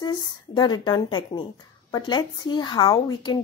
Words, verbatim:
This is the return technique, but let's see how we can